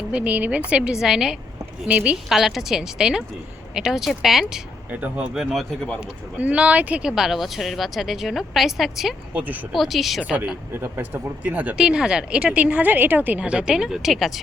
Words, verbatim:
নিয়ে নেবেন সেম ডিজাইনে মেবি কালারটা চেঞ্জ তাই না এটা হচ্ছে প্যান্ট এটা হবে নয় থেকে বারো বছর বাচ্চা নয় থেকে বারো বছরের বাচ্চাদের জন্য প্রাইস থাকছে পঁচিশশো পঁচিশশো টাকা এটা প্রাইসটা পড়বে তিন হাজার তিন হাজার এটা তিন হাজার এটাও তিন হাজার তাই না ঠিক আছে